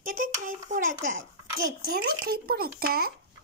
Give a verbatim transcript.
¿Qué te trae por acá? ¿Qué, qué me trae por acá?